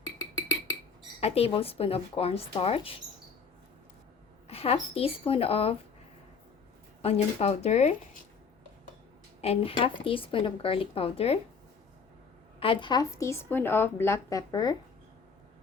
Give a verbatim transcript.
a tablespoon of cornstarch, a half teaspoon of onion powder, and half teaspoon of garlic powder. Add half teaspoon of black pepper,